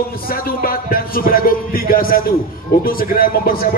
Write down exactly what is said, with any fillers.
satu empat dan Super Agung tiga satu untuk segera mempersiapkan